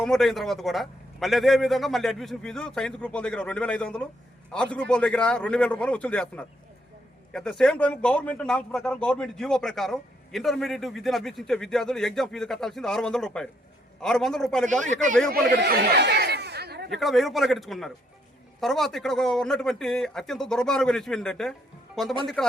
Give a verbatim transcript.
Promote అయిన తర్వాత కూడా మళ్ళీ అదే విధంగా మళ్ళీ అడ్మిషన్ ఫీజు సైన్స్ గ్రూప్ వాళ్ళ దగ్గర రెండు వేల ఐదు వందలు ఆర్ట్స్ గ్రూప్ వాళ్ళ దగ్గర రెండు వేల రూపాయలు వసూలు చేస్తున్నారు. At the same time government norms ప్రకారం గవర్నమెంట్ జీవో ప్రకారం ఇంటర్మీడియట్ విద్యను అభ్యసించే విద్యార్థులు ఎగ్జామ్ ఫీజు కట్టాల్సింది ఆరు వందల రూపాయలు ఆరు వందల రూపాయలు కానీ ఇక్కడ వెయ్యి రూపాయలు కట్టించుకుంటున్నారు ఇక్కడ వెయ్యి రూపాయలు కట్టించుకుంటున్నారు. తర్వాత ఇక్కడ ఉన్నటువంటి అత్యంత దుర్మార్గమైన విషయం ఏంటంటే కొంతమంది ఇక్కడ